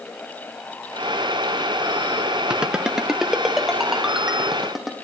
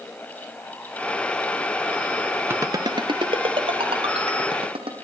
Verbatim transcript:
(no speech)